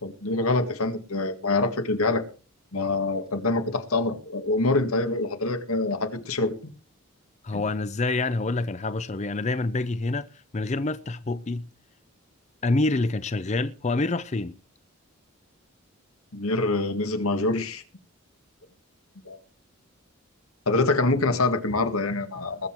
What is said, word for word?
طب ليه غلط يا فندم؟ ده ما يعرفك يديها لك. ما قدامك وتحت امرك، واموري. طيب لو حضرتك حبيت تشرب. هو انا ازاي يعني هقول لك انا حابب اشرب ايه؟ انا دايما باجي هنا من غير ما افتح بقي. امير اللي كان شغال، هو امير راح فين؟ منير نزل مع جورج. حضرتك انا ممكن اساعدك النهارده يعني. انا